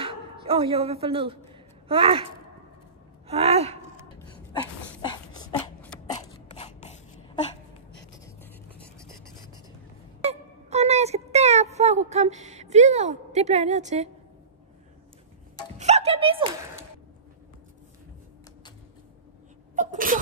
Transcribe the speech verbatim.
Åh, oh, jeg var i hvert fald ned. Ah! Ah! Åh nej, jeg skal derop for at kunne komme videre. Det bliver jeg nødt til. Fuck, jeg misser!